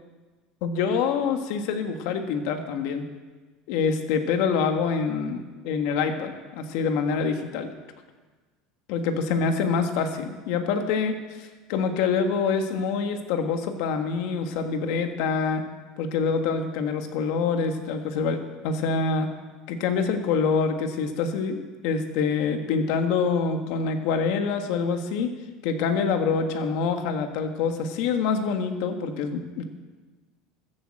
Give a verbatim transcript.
Yo sí sé dibujar y pintar también, este, pero lo hago en, en el iPad, así de manera digital, porque pues se me hace más fácil. Y aparte, como que luego es muy estorboso para mí usar libreta, porque luego tengo que cambiar los colores, tengo que hacer, vari- o sea, que cambies el color, que si estás este, pintando con acuarelas o algo así, que cambie la brocha, mójala, tal cosa. Sí es más bonito porque es